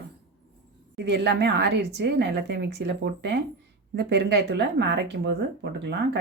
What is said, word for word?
இது எல்லாமே ஆறிடுச்சு. நான் எல்லாத்தையும் மிக்சியில் போட்டேன். இந்த பெருங்காயத்தூளை நம்ம அரைக்கும் போது போட்டுக்கலாம்.